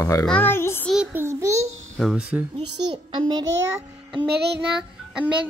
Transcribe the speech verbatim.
Mama, you see baby? Let me see. You see Amelia, Amelia, Amelia.